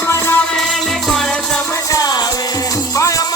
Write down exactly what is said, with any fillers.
મનાવે ને કોણ સમજાવે